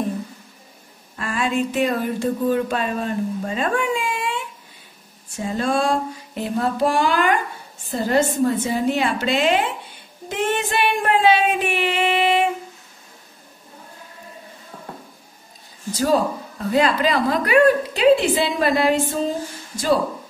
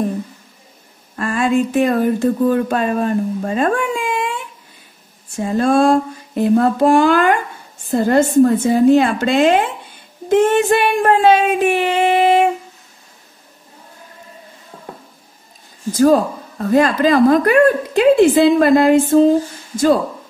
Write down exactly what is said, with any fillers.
આ રીતે અર્ધગોળ પાડવાનું, બરાબર ને? ચાલો એમાં પણ સરસ મજાની આપણે ડિઝાઇન બનાવી દઈએ. જો હવે આપણે આમાં કયું કેવી ડિઝાઇન બનાવીશું? જો